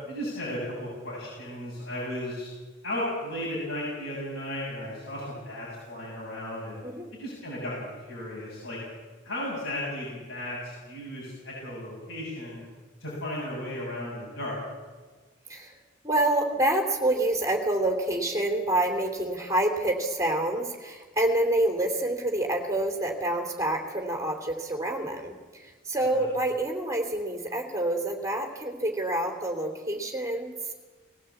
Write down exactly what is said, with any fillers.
I just had a couple of questions. I was out late at night the other night and I saw some bats flying around and Mhm. it just kind of got me curious. Like, how exactly do bats use echolocation to find their way around in the dark? Well, bats will use echolocation by making high-pitched sounds, and then they listen for the echoes that bounce back from the objects around them. So, Uh-huh. by analyzing these echoes, a bat can figure out the locations